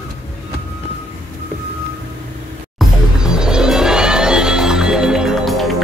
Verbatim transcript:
(no speech)